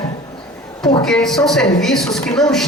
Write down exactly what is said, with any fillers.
Porque são serviços que não